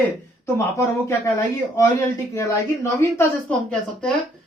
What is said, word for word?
तो वहां पर वो क्या कहलाएगी, ओरिजिनलिटी कहलाएगी, नवीनता जिसको हम कह सकते हैं